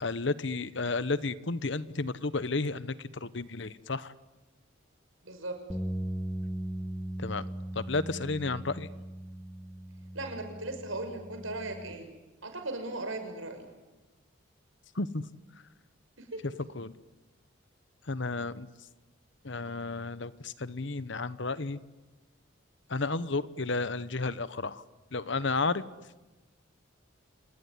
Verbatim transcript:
التي آه الذي كنت أنت مطلوبة إليه أنك تردين إليه، صح؟ بالظبط. تمام. طب لا تسأليني عن رأيي؟ لا، ما انا كنت لسه هقول لك، وانت رايك ايه؟ اعتقد ان هو قريب من رايي. كيف أقول؟ أنا آه لو تسألين عن رأيي، أنا أنظر إلى الجهة الأخرى. لو أنا أعرف